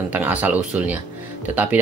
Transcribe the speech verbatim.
tentang asal usulnya. Tetapi